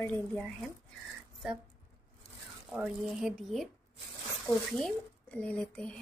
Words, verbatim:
ले लिया है सब, और ये है दिए, इसको भी ले लेते हैं।